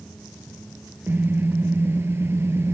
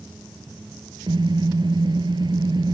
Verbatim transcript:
(no speech)